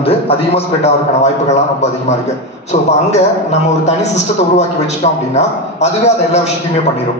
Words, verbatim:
வந்து அதிகமாக ஸ்ப்ரெட் ஆகிறதுக்கான வாய்ப்புகள்லாம் ரொம்ப அதிகமாக இருக்குது. ஸோ இப்போ அங்கே நம்ம ஒரு தனி சிஸ்டத்தை உருவாக்கி வச்சுட்டோம் அப்படின்னா அதுவே அது எல்லா விஷயத்தையுமே பண்ணிடும்.